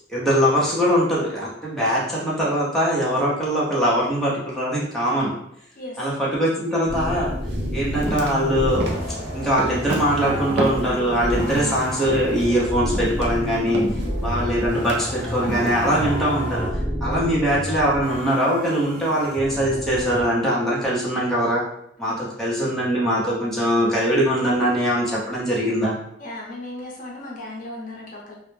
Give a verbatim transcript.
ఇద్దరు లవర్స్ గూడా ఉంటారు. అంటే బ్యాచ్ అన్న తర్వాత ఎవరో ఒకళ్ళు ఒక లవర్‌ని పట్టుకురావడం కామన్. యెస్. అలా పట్టుకొచ్చిన తర్వాత ఏంటంటే ఆళ్ళు ఇంకా వాళ్ళిద్దరు మాట్లాడుకుంటూ ఉంటారు. ఆళ్ళిద్దరే సాంగ్స్ ఇయర్ ఫోన్స్ పెట్టుకోవడం గానీ, ఆహ్, లేదంటే బడ్స్ పెట్టుకోవడం గానీ అలా వింటా ఉంటారు. అలా మీ బ్యాచ్‌లో ఎవరైనా ఉన్నారా? ఒకవేళ ఉంటే వాళ్ళకి ఏం సజెస్ట్ చేశారు? అంటే అందరం కలిసున్నాం కదరా! మాతో కలిసుండండి, మాతో కొంచెం కలివిడిగా ఉండండి అని ఏమన్నా చెప్పడం జరిగిందా? యాహ్! మేమేం చేస్తామంటే మా గ్యాంగ్‌లో ఉన్నారు అట్లా ఒకళ్ళు.